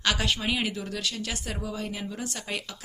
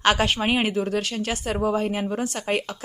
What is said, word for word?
आकाशवाणी आणि दूरदर्शनच्या सर्व वाहिन्यांवरून सकाळी अकरा